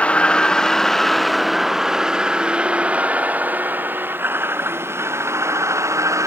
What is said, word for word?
(no speech)